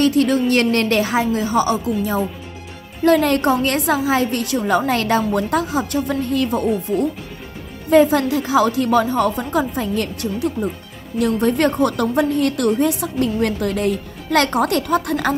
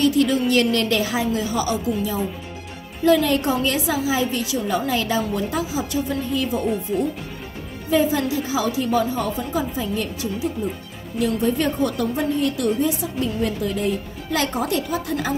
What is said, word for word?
thì đương nhiên nên để hai người họ ở cùng nhau. Lời này có nghĩa rằng hai vị trưởng lão này đang muốn tác hợp cho Vân Hy và Ủ Vũ. Về phần Thạch Hạo thì bọn họ vẫn còn phải nghiệm chứng thực lực, nhưng với việc hộ tống Vân Hy từ huyết sắc bình nguyên tới đây lại có thể thoát thân an